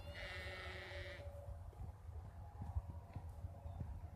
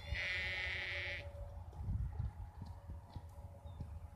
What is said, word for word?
(no speech)